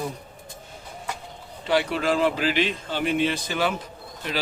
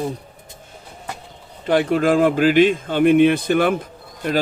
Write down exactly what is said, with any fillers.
Trichoderma ব্রিডি আমি নিয়ে এসেছিলাম।